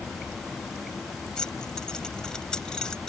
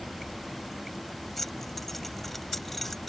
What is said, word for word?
(no speech)